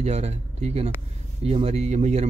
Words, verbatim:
जा रहा है, ठीक है ना। ये हमारी ये मेजरमेंट